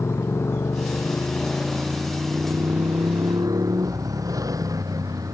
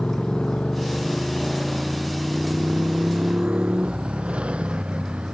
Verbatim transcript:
(no speech)